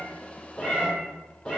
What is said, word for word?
(no speech)